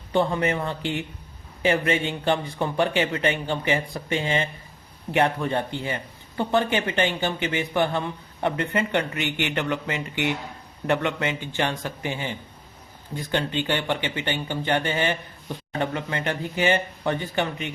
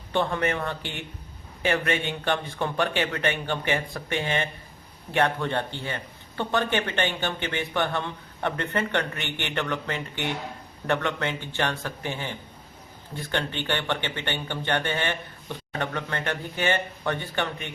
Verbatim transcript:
तो हमें वहाँ की एवरेज इनकम, जिसको हम पर कैपिटा इनकम कह सकते हैं, ज्ञात हो जाती है। तो पर कैपिटा इनकम के बेस पर हम अब डिफरेंट कंट्री की डेवलपमेंट की डेवलपमेंट जान सकते हैं। जिस कंट्री का पर कैपिटा इनकम ज़्यादा है उसका डेवलपमेंट अधिक है, और जिस कंट्री